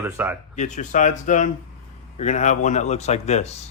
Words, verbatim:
Other side. Get your sides done. You're gonna have one that looks like this.